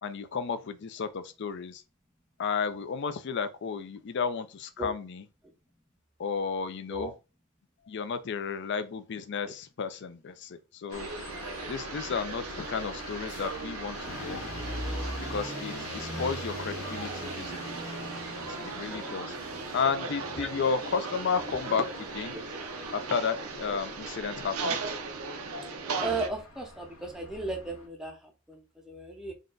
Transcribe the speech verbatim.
and you come up with this sort of stories, I will almost feel like, oh, you either want to scam me, or you know you're not a reliable business person per se. So this these are not the kind of stories that we want to hear, because it, it spoils your credibility basically. It really does. And did, did your customer come back again after that um, incident happened? Uh, of course not, because I didn't let them know that happened because they were already